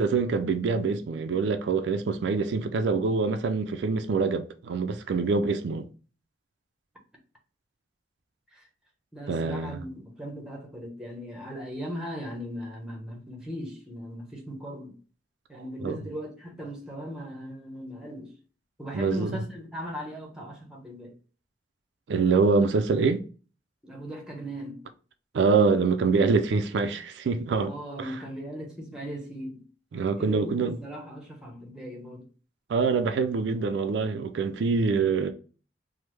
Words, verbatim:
زمان كان بيتباع باسمه، يعني بيقول لك هو كان اسمه اسماعيل ياسين في كذا، وجوه مثلا في فيلم اسمه رجب، هم بس كانوا بيبيعوا باسمه. لا الصراحة ف الأفلام بتاعته كانت يعني على أيامها، يعني ما ما ما ما فيش ما ما فيش مقارنة يعني بالناس دلوقتي، حتى مستواه ما ما قلش. وبحب بز... المسلسل اللي اتعمل عليه أوي بتاع أشرف عبد الباقي، اللي هو مسلسل ايه؟ أبو ضحكة جنان. اه لما كان بيقلد فيه اسماعيل ياسين اه. اه لما كان بيقلد فيه إسماعيل ياسين، اه كنا جميل كنا الصراحة أشرف عبد الباقي برضه. اه انا بحبه جدا والله. وكان في